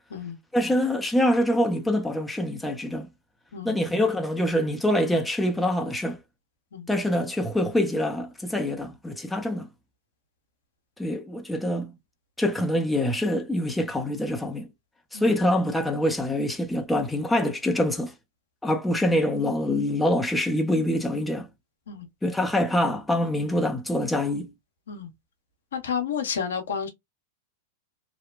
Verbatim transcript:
嗯但是呢，十年二十之后，你不能保证是你在执政，那嗯你很有可能就是你做了一件吃力不讨好的事，嗯但是呢，却会惠及了在在野党或者其他政党。对，我觉得这可能也是有一些考虑在这方面，所以特朗普他可能会想要一些比较短平快的这政策，而不是那种老老老实实一步一步一个脚印这样，嗯因为他害怕帮民主党做了嫁衣。嗯，那他目前的关